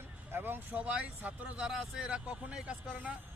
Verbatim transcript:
এবং সবাই ছাত্র যারা আছে এরা কখনোই কাজ করে না।